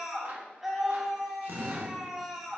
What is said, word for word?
(no speech)